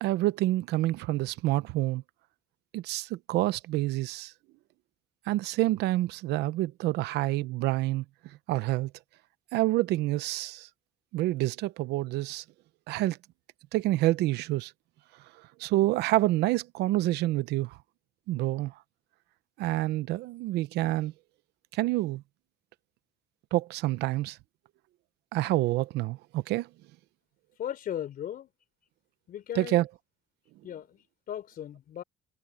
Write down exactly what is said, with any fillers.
everything coming from the smartphone. It's a cost basis, and the same times the without a high brain or health, everything is very disturbed about this health, taking healthy issues. So I have a nice conversation with you, bro, and uh, we can. Can you talk sometimes? I have work now. Okay, For sure, bro. We take care. can, yeah, talk soon. Bye.